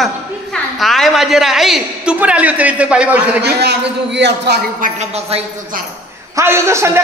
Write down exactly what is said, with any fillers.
I माझे रा आई तू पण आली होती इथे बाई मावशीला घेऊन. आम्ही दोघी पाटला बसायचं चाल. हा संध्याकाळी